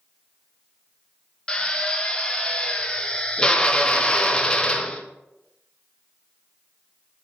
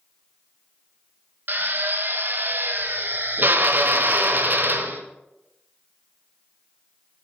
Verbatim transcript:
(no speech)